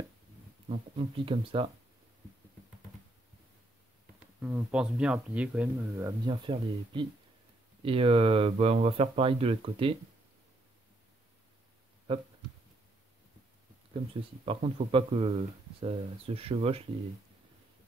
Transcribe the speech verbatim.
Donc on plie comme ça. On pense bien à plier quand même, à bien faire les plis. Et euh, bah, on va faire pareil de l'autre côté. Hop. Comme ceci. Par contre, il ne faut pas que ça se chevauche les,